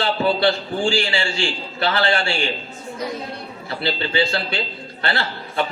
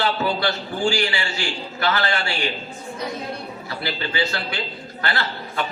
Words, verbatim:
Focus पूरी energy कहाँ लगा देंगे? अपने प्रिपरेशन पे, है ना।